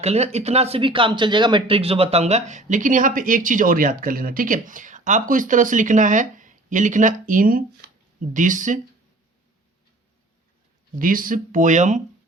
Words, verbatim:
कर लेना, इतना से भी काम चल जाएगा, मैं ट्रिक जो बताऊंगा। लेकिन यहाँ पे एक चीज़ और याद कर लेना, ठीक है। आपको इस तरह से लिखना है, ये लिखना इन दिस दिस पोयम